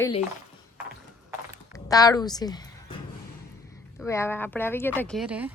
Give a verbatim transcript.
લઈ તાળું છે. હવે આપણે આવી ગયા હતા ઘેરે.